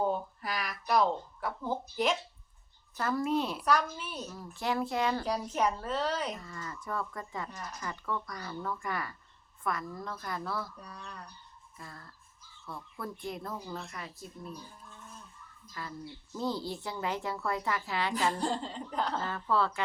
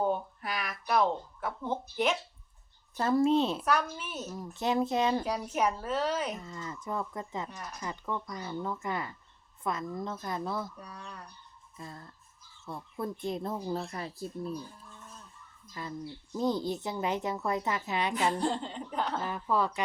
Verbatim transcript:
ห้าเก้ากับหกเจ็ดซ้ำนี่ซ้ำนี่แคนแคนแคนแคนเลยค่ะชอบก็จัดขัดก็ผ่านเนาะค่ะฝันเนาะค่ะเนาะจ้าค่ะขอบคุณเจนงเนาะค่ะคลิปนี้กันนี่อีกจังไดจังคอยทักหากันพ่อกัน